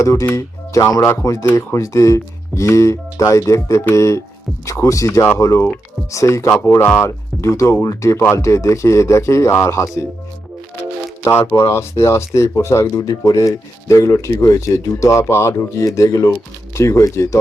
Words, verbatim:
দুটি চামড়া খুঁজতে খুঁজতে গিয়ে তাই দেখতে পেয়ে খুশি যা হলো, সেই কাপড় আর জুতো উল্টে পাল্টে দেখে দেখে আর হাসে। তারপর আস্তে আস্তে পোশাক দুটি পরে দেখলো ঠিক হয়েছে, জুতা পা ঢুকিয়ে দেখলো ঠিক হয়েছে।